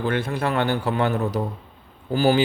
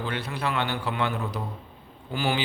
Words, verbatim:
을 상상하는 것만으로도 온몸이